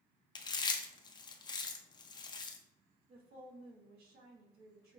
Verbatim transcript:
The full moon was shining through the trees.